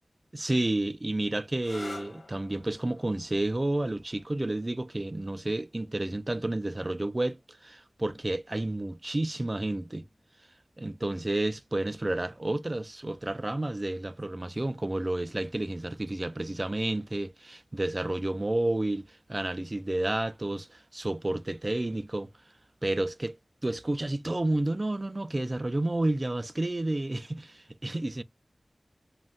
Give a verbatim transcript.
Sí, y mira que también pues como consejo a los chicos yo les digo que no se interesen tanto en el desarrollo web porque hay muchísima gente. Entonces pueden explorar otras, otras ramas de la programación, como lo es la inteligencia artificial precisamente, desarrollo móvil, análisis de datos, soporte técnico. Pero es que tú escuchas y todo el mundo, no, no, no, que desarrollo móvil, JavaScript, eh, y se-